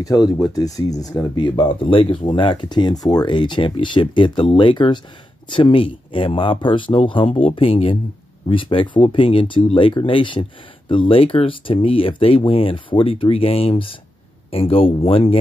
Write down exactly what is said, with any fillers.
We told you what this season's going to be about. The Lakers will not contend for a championship. If the Lakers, to me, and my personal humble opinion, respectful opinion to Laker Nation, the Lakers, to me, if they win forty-three games and go one game